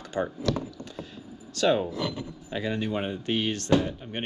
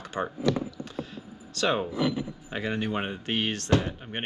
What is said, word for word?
part. So I got a new one of these that I'm going to